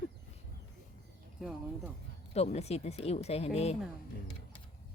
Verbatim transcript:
เจ้ามันต้องต้มละสิจะซีอิ๊วใส่ให้ดี